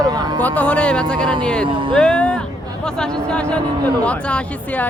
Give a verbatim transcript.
কত হলে বেচাকেনা নিয়ে? পঁচাশি ছিয়াশি